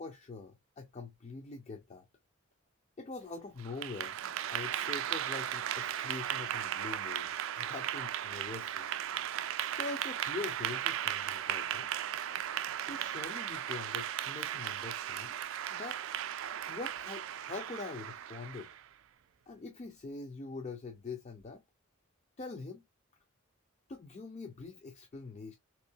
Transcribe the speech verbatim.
For sure, I completely get that. It was out of nowhere. I would say it was like an explosion of a blue moon. That means never see. So if you're going to find out right now, you surely need to understand, make him understand that what how, how could I have responded? And if he says you would have said this and that, tell him to give me a brief explanation